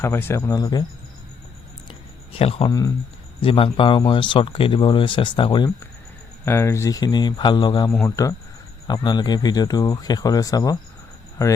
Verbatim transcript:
দেখা পাইছে আপোনালোকে খেলখন যিমান পাৰো মই শৰ্টকৈ দিবলৈ চেষ্টা কৰিম আৰু যিখিনি ভাল লগা মুহূৰ্ত আপোনালোকে ভিডিঅ'টো শেষলৈ চাব।